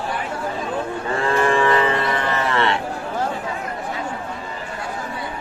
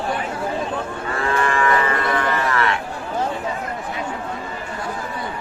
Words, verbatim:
(no speech)